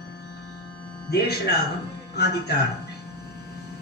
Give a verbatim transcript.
દેશ રામ આદિતાળ।